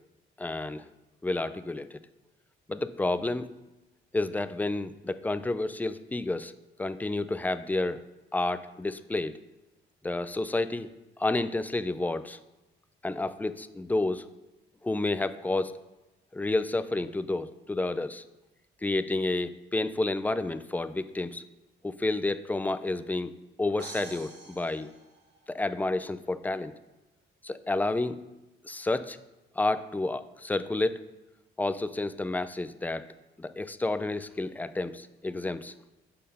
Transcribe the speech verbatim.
and well articulated. But the problem is that when the controversial figures continue to have their art displayed, the society unintentionally rewards and uplifts those who may have caused real suffering to those to the others, creating a painful environment for victims who feel their trauma is being overshadowed by the admiration for talent. So allowing such art to uh, circulate also sends the message that the extraordinary skill attempts exempts